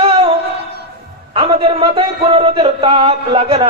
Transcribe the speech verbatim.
আমাদের মাথায় কোনো রোদের তাপ লাগে না।